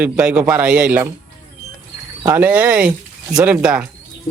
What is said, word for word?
বাইকও পাড়াই আইলাম আনে এই জরিফ দা